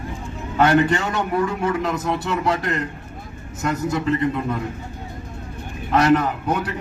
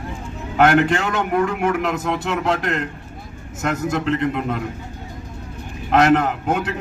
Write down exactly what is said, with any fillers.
ఆయన కేవలం మూడు మూడున్నర సంవత్సరాల పాటే శాసనసభ్యుల కింద ఉన్నారు. ఆయన భౌతిక